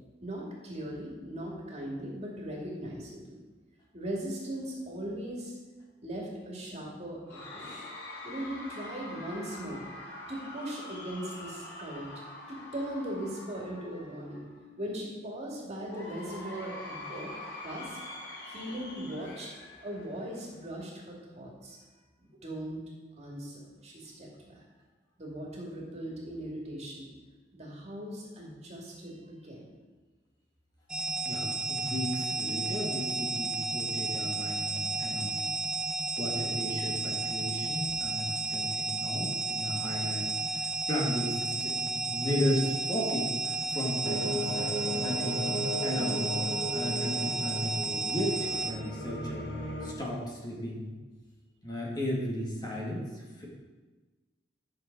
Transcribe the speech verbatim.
Not clearly, not kindly, but recognizably. Resistance always left a sharper edge. You know, he tried once more to push against this current, to turn the whisper into a warning. When she paused by the reservoir at the dusk, feeling to watch, a voice brushed her thoughts. Don't answer, she stepped back. The water rippled in irritation. The house adjusted again. Yeah, weeks later, the city reported a violent water pressure fluctuations unexplained knocks in the highlands plumbing system. Mirrors walking from the hillside, nothing around, uh, nothing unusual. Yet the researcher stopped sleeping. Uh, every silence